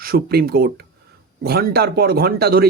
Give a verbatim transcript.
supreme court ঘন্টার পর ঘন্টা ধরে